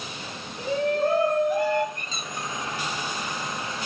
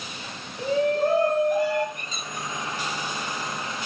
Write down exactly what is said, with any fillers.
(no speech)